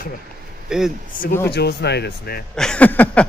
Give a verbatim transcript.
え、すごく上手な絵ですね。